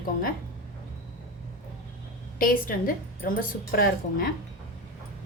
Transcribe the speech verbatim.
இருக்குங்க. டேஸ்ட் வந்து ரொம்ப சூப்பராக இருக்குங்க.